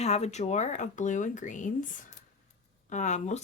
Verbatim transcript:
I have a drawer of blue and greens. Um, most